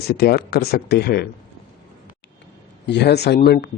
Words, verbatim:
से तैयार कर सकते हैं। यह असाइनमेंट